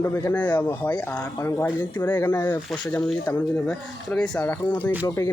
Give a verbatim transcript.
মণ্ডপ এখানে হয় আর পালন করা হয়। দেখতে পারে এখানে পোস্টার যেমন দিয়েছে তেমন কিন্তু হবে। চলো গাইস রাখার মতো এই ব্লগটা